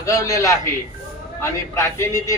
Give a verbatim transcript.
सजवलेला आहे आणि प्रातिनिधिक